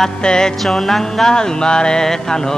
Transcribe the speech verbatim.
だって長男が生まれたの